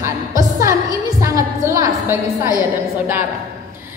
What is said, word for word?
Pesan ini sangat jelas bagi saya dan saudara.